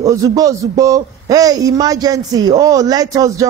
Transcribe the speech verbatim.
Ozugbo Ozugbo, hey, emergency, oh, let us just